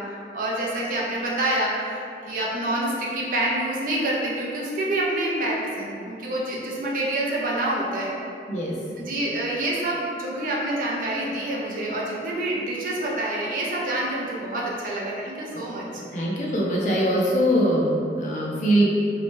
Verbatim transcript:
और जैसा कि आपने बताया कि आप नॉन स्टिक की पैन यूज़ नहीं करते क्योंकि उसके भी अपने इम्पैक्ट्स हैं, क्योंकि वो जि जिस मटेरियल से बना होता है। यस। जी अ, ये सब जो भी आपने जानकारी दी है मुझे और जितने भी डिशेज़ बताए हैं, ये सब जान के मुझे बहुत अच्छा लगा। Thank you so much. Thank you so much. I also uh, feel